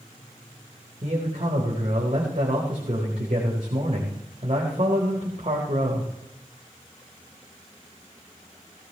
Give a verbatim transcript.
He and the Conover girl left that office building together this morning, and I followed them to Park Row.